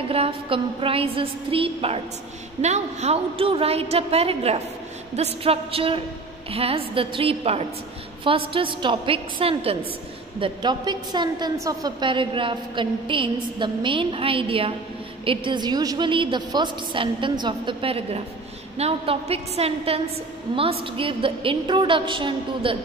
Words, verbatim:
Paragraph comprises three parts. Now, how to write a paragraph? The structure has the three parts. First is topic sentence. The topic sentence of a paragraph contains the main idea. It is usually the first sentence of the paragraph. Now, topic sentence must give the introduction to the